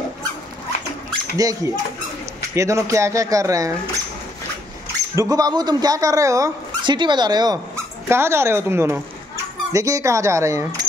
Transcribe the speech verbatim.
देखिए ये दोनों क्या क्या कर रहे हैं। डुग्गू बाबू तुम क्या कर रहे हो? सीटी बजा रहे हो? कहाँ जा रहे हो तुम दोनों? देखिए कहाँ जा रहे हैं।